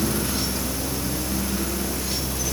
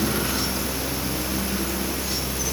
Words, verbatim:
(no speech)